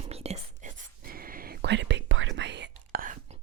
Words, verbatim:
meat is, is quite a big part of my uh,